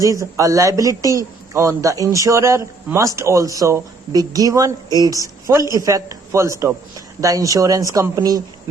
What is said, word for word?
is a liability on the insurer must also be given its full effect, full stop. The insurance company